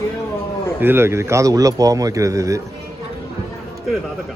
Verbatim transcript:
இதில் வைக்கிறது காது உள்ளே போகாமல் வைக்கிறது இது.